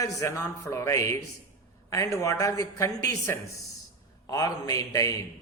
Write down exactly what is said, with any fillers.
xenon fluorides and what are the conditions are maintained.